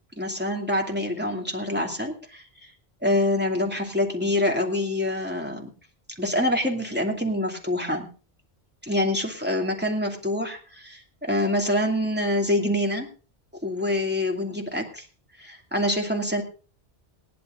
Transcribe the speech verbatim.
مثلًا بعد ما يرجعوا من شهر العسل، آآ نعمل لهم حفلة كبيرة أوي، بس أنا باحب في الأماكن المفتوحة، يعني نشوف آآ مكان مفتوح، آآ مثلًا زي جنينة و ونجيب أكل. أنا شايفة مثلًا